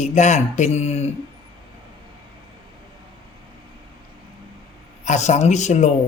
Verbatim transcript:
อีกด้านเป็นอสังวิสโล